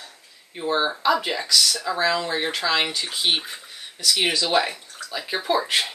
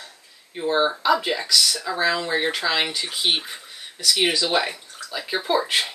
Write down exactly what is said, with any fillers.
your objects around where you're trying to keep mosquitoes away, like your porch.